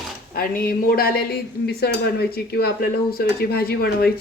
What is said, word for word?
आणि मोड आलेली मिसळ बनवायची किंवा आपल्याला उसळची भाजी बनवायची